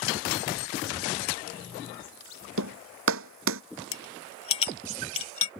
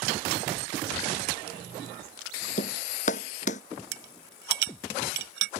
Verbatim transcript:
(no speech)